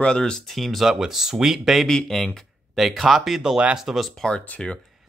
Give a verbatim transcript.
Brothers teams up with Sweet Baby Incorporated. They copied The Last of Us Part two.